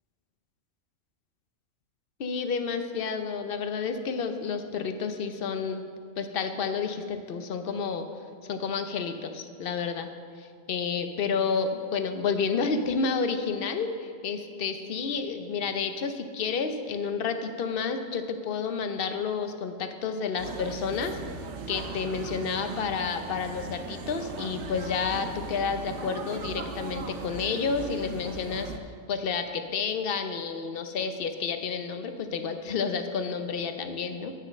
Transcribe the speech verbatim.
Sí, demasiado. La verdad es que los, los perritos sí son, pues tal cual lo dijiste tú, son como, son como angelitos, la verdad. Eh, pero bueno, volviendo al tema original, este sí, mira, de hecho, si quieres, en un ratito más yo te puedo mandar los contactos de las personas que te mencionaba para, para los gatitos y pues ya tú quedas de acuerdo directamente con ellos y les mencionas pues la edad que tengan y no sé si es que ya tienen nombre, pues da igual, te los das con nombre ya también, ¿no?